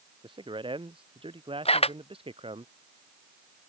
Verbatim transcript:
The cigarette ends, the dirty glasses and the biscuit crumbs.